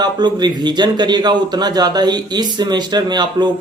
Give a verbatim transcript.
आप लोग रिवीजन करिएगा उतना ज्यादा ही इस सेमेस्टर में आप लोग